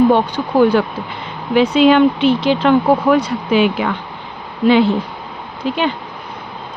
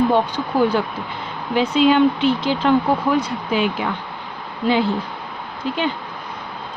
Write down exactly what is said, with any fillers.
Box को खोल सकते हैं, वैसे ही हम ट्री के ट्रंक को खोल सकते हैं क्या? नहीं, ठीक है।